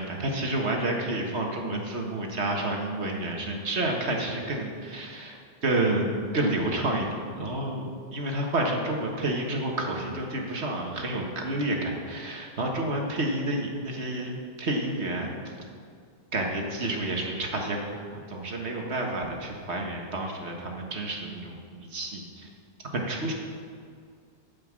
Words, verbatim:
它其实完全可以放中文字幕加上英文原声，这样看其实更更更流畅一点。然后因为它换成中文配音之后，口型就对不上，很有割裂感。然后中文配音的那些配音员，感觉技术也是差些火，总是没有办法的去还原当时的他们真实的那种语气，很出彩。